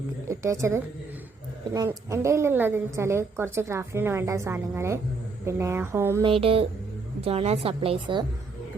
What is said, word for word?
ഇട്ടേച്ചത്. പിന്നെ എൻ്റെ കയ്യിലുള്ളതെന്ന് വെച്ചാൽ കുറച്ച് ക്രാഫ്റ്റിന് വേണ്ട സാധനങ്ങൾ, പിന്നെ ഹോം മെയ്ഡ് ജേണൽ സപ്ലൈസ്,